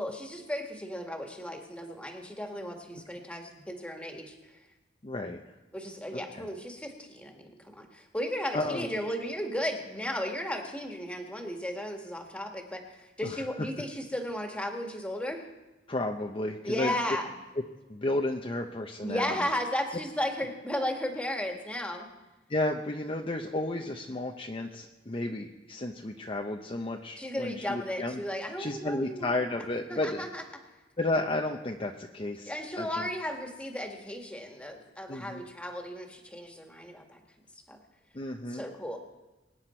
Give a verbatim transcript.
She's just very particular about what she likes and doesn't like, and she definitely wants to be spending time with kids her own age. Right. Which is, uh, yeah, okay. totally. She's fifteen. I mean, come on. Well, you're going to have a teenager. Um, well, you're good now, but you're going to have a teenager in your hands one of these days. I know this is off topic, but does she? do you think she's still going to want to travel when she's older? Probably. Yeah. It's built into her personality. Yeah, that's just like her, like her parents now. Yeah, but you know, there's always a small chance, maybe since we traveled so much. She's gonna be done with it. She's like, I don't. She's gonna be tired of it, but but I, I don't think that's the case. And she'll I already think... have received the education of, of mm-hmm. having traveled, even if she changes her mind about that kind of stuff. Mm-hmm. So cool.